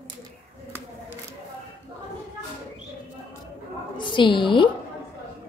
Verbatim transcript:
C